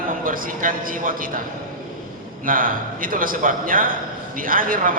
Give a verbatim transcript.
membersihkan jiwa kita. Nah, itulah sebabnya di akhir Ramadan